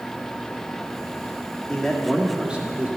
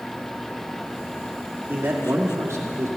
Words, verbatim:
See that one person who